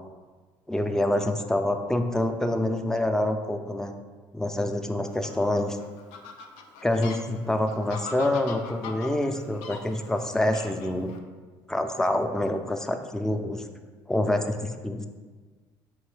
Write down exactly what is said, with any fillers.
Eu e ela, a gente estava tentando pelo menos melhorar um pouco, né? Nessas últimas questões que a gente estava conversando, tudo isso, daqueles processos de casal meio cansativos, conversas difíceis.